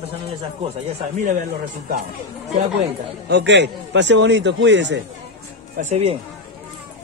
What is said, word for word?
Pasando esas cosas, ya sabes, mira, vean los resultados. ¿Se da cuenta? Ok, pase bonito, cuídense. Pase bien.